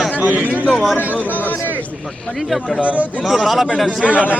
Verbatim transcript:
ఇంట్లో వారం రోజులు ఉన్నారు సార్.